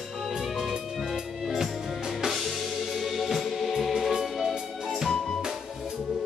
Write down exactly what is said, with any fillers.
(no speech)